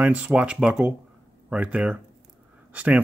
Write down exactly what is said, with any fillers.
swatch buckle right there. Stamped